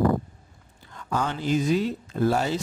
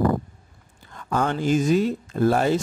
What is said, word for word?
Uneasy lies